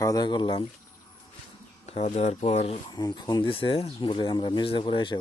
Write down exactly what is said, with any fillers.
খাওয়া দাওয়া করলাম। খাওয়া দাওয়ার পর ফোন দিছে বলে আমরা মির্জাপুরে এসে